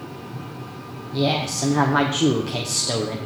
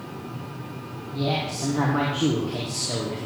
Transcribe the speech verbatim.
Yes, and have my jewel case stolen.